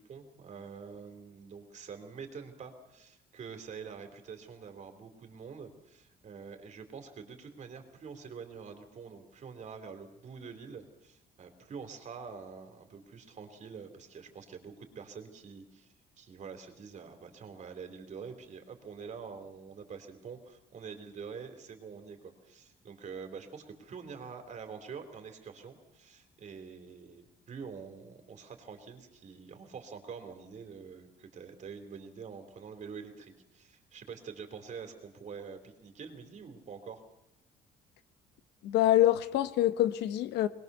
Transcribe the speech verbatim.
Bon, euh, donc ça m'étonne pas que ça ait la réputation d'avoir beaucoup de monde. Euh, et je pense que de toute manière, plus on s'éloignera du pont, donc plus on ira vers le bout de l'île, euh, plus on sera un, un peu plus tranquille, parce que je pense qu'il y a beaucoup de personnes qui, qui voilà, se disent ah, bah tiens, on va aller à l'île de Ré, puis hop, on est là, on a passé le pont, on est à l'île de Ré, c'est bon, on y est quoi. Donc euh, bah, je pense que plus on ira à l'aventure et en excursion, et plus on, on sera tranquille, ce qui renforce encore mon idée de, que tu as, eu une bonne idée en prenant le vélo électrique. Je sais pas si tu as déjà pensé à ce qu'on pourrait euh, pique-niquer le midi ou pas encore. Bah alors, je pense que, comme tu dis, euh,